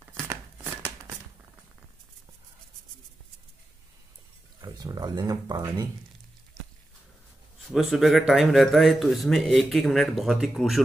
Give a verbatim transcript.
अब इसमें डाल देंगे पानी। सुबह सुबह का टाइम रहता है तो इसमें एक एक मिनट बहुत ही क्रूशियल